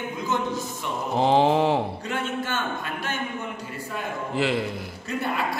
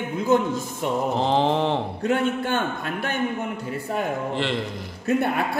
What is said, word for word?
물건이 있어. 어. 그러니까 반다이 물건은 되레 싸요. 예. 근데 아카